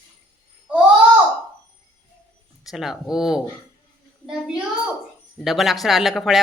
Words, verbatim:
ओ. चला ओ. W. Double अक्षर आलं का फळ्या?